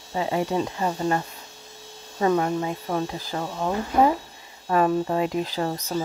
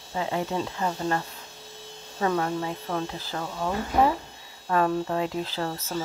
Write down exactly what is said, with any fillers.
but I didn't have enough room on my phone to show all of that, um, though I do show some of